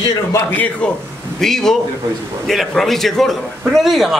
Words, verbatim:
Los más viejos vivos de la provincia de Córdoba. Pero no diga más.